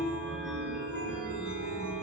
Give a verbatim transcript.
(no speech)